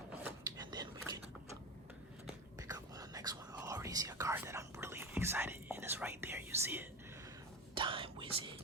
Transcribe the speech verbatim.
and then we can pick up on the next one. I already see a card that I'm really excited, and it's right there. You see it. Time Wizard.